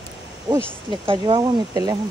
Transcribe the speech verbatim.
Uy, le cayó agua a mi teléfono.